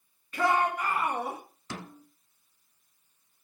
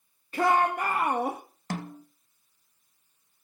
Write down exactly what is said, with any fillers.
Come on!